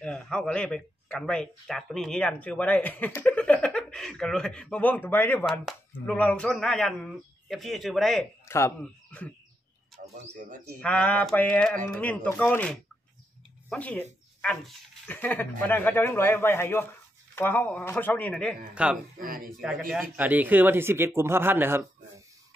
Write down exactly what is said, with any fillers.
เออเฮาก็เลยไปกันไว้จากตัวนี้นี่ยันซื้อบ่ได้ กันเลยมาบ่งตัวใบที่หวานลูกเราลงส้นนะยัน เอฟ ซี ซื้อบ่ได้ครับถ้าไปอันนี้ตัวเก่านี่มันสิอันวันนั้นเขาจะเรียบร้อยไว้ให้อยู่พอเฮาเฮาเช้านี้น่ะดิครับอันนี้คือวันที่สิบเจ็ดกุมภาพันธ์นะครับ